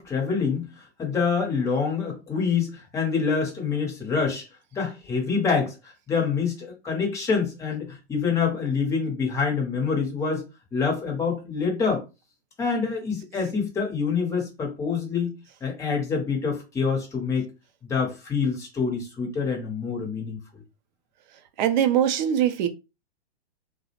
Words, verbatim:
traveling, the long quiz and the last minutes rush, the heavy bags, the missed connections, and even of leaving behind memories was love about later. And uh, it's as if the universe purposely uh, adds a bit of chaos to make the feel story sweeter and more meaningful. And the emotions we feel